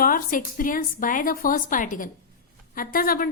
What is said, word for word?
Torch experience by the first particle. आत्ताच आपण